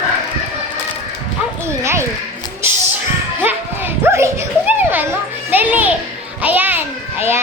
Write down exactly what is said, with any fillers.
Ang ingay. Shhh! Uy! Huwag ka naman, no? Dali! Ayan! Ayan!